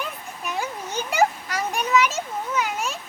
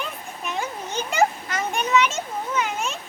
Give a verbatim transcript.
ഞങ്ങൾ വീണ്ടും അംഗൻവാടി പോവുകയാണ്.